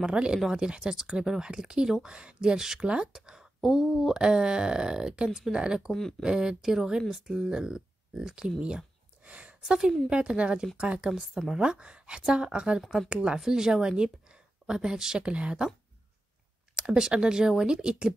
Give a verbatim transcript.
مره لانه غادي نحتاج تقريبا واحد الكيلو ديال الشكلاط. و آه كنتمنى انكم آه ديروا غير نص الكميه صافي. من بعد انا غادي نبقى هكا مستمره حتى غنبقى نطلع في الجوانب بهذا الشكل هذا باش ان الجوانب يتلبس